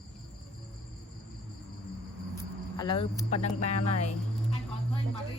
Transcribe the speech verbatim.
ở lư bên đăng ba này